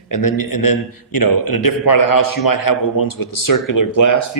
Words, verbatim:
And then, and then, you know, in a different part of the house, you might have the ones with the circular glass view.